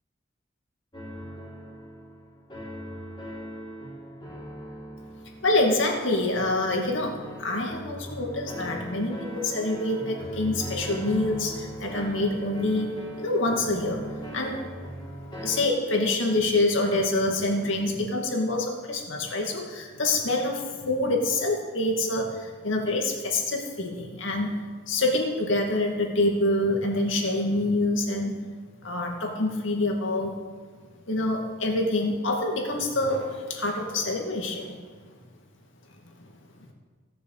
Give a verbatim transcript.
Well, exactly. Uh, you know, I have also noticed that many people celebrate by cooking special meals that are made only, you know, once a year. And say traditional dishes or desserts and drinks become symbols of Christmas, right? So the smell of food itself creates a, you know, very festive feeling. And sitting together at the table and then sharing meals and uh, talking freely about, you know, everything often becomes the heart of the celebration.